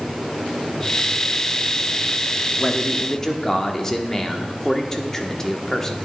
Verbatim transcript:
Whether the image of God is in man according to the Trinity of persons.